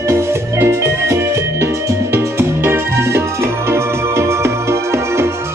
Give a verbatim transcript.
(no speech)